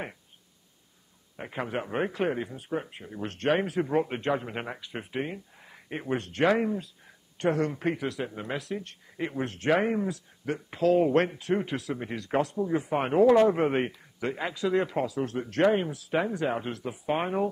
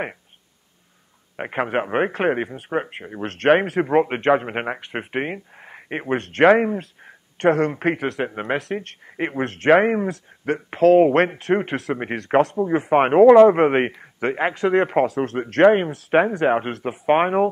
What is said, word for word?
James. That comes out very clearly from Scripture. It was James who brought the judgment in Acts fifteen. It was James to whom Peter sent the message. It was James that Paul went to to submit his gospel. You'll find all over the, the Acts of the Apostles that James stands out as the final